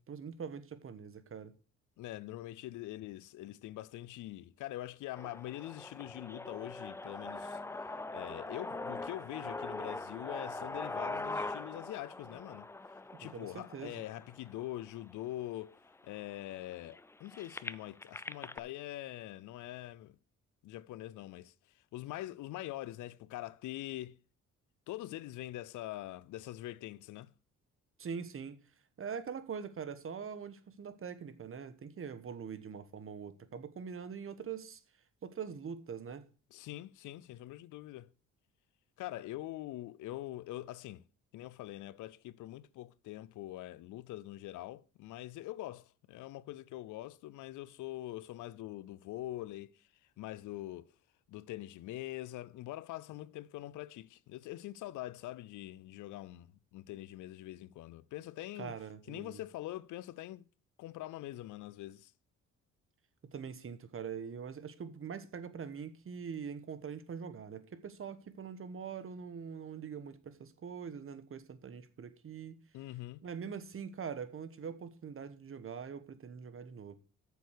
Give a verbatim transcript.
Muito provavelmente japonesa, cara. Né, normalmente ele- eles, eles têm bastante. Cara, eu acho que a ma- maioria dos estilos de luta hoje, pelo menos é, eu, o que eu vejo aqui no Brasil é, são derivados dos estilos asiáticos, né, mano? Com toda Tipo, ra- certeza. é, Hapkido, Judô, é, eu não sei se Muay, acho que Muay Thai é, não é japonês não, mas os mais, os maiores, né? Tipo, Karatê, todos eles vêm dessa, dessas vertentes, né? Sim, sim. É aquela coisa, cara, é só a modificação da técnica, né? Tem que evoluir de uma forma ou outra. Acaba combinando em outras, outras lutas, né? Sim, sim, sem sombra de dúvida. Cara, eu, eu, eu, assim, que nem eu falei, né? Eu pratiquei por muito pouco tempo, é, lutas no geral, mas eu, eu gosto. É uma coisa que eu gosto, mas eu sou, eu sou mais do, do vôlei, mais do, do tênis de mesa, embora faça muito tempo que eu não pratique. Eu, eu sinto saudade, sabe, de, de jogar um, um tênis de mesa de vez em quando. Eu penso até em, Cara, que nem você também. falou, eu penso até em comprar uma mesa, mano, às vezes. Eu também sinto, cara. E eu acho acho que o que mais pega pra mim é que é encontrar gente pra jogar, né? Porque o pessoal aqui por onde eu moro não, não liga muito pra essas coisas, né? Não conheço tanta gente por aqui. Uhum. Mas mesmo assim, cara, quando eu tiver a oportunidade de jogar, eu pretendo jogar de novo.